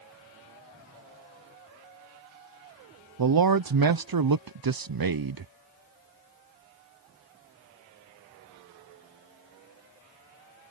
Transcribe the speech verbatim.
The Lord's master looked dismayed.